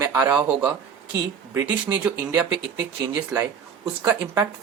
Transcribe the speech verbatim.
में आ रहा होगा कि ब्रिटिश ने जो इंडिया पे इतने चेंजेस लाए उसका इम्पैक्ट